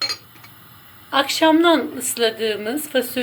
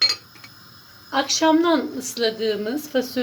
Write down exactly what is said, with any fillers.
Akşamdan ısladığımız fasulye